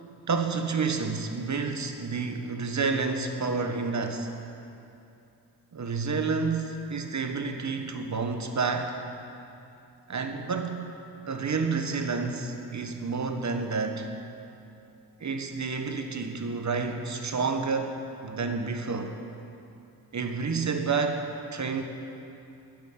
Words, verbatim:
Tough situations builds the resilience power in us. Resilience is the ability to bounce back, and but real resilience is more than that. It's the ability to rise stronger than before. Every setback trains